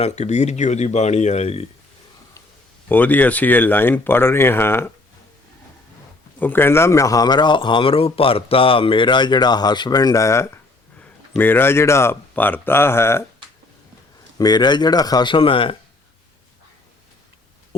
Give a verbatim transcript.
ਕਬੀਰ ਜੀ ਉਹਦੀ ਬਾਣੀ ਆਏਗੀ, ਉਹਦੀ ਅਸੀਂ ਇਹ ਲਾਈਨ ਪੜ੍ਹ ਰਹੇ ਹਾਂ। ਉਹ ਕਹਿੰਦਾ ਮੈਂ ਹਮਰਾ ਹਮਰੋ ਭਰਤਾ, ਮੇਰਾ ਜਿਹੜਾ ਹਸਬੈਂਡ ਹੈ, ਮੇਰਾ ਜਿਹੜਾ ਭਰਤਾ ਹੈ, ਮੇਰਾ ਜਿਹੜਾ ਖਸਮ ਹੈ,